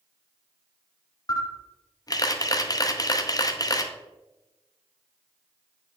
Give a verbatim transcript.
(no speech)